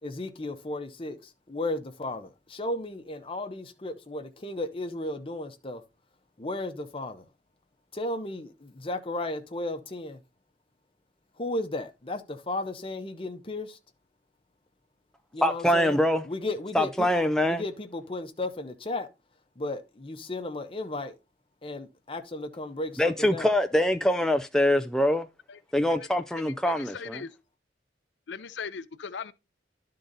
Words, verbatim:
Ezekiel forty-six, where's the Father? Show me in all these scripts where the king of Israel doing stuff, where's the Father? Tell me Zechariah twelve ten. Who is that? That's the Father saying he getting pierced? You Stop playing, bro. We get we Stop get playing, people, man. We get people putting stuff in the chat, but you send them an invite and ask them to come break something They too down. cut. They ain't coming upstairs, bro. They gonna talk from the comments, man. Let me say this because I